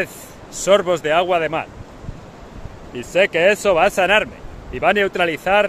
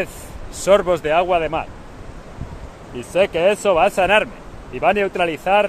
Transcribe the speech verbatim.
Sorbos de agua de mar. Y sé que eso va a sanarme y va a neutralizar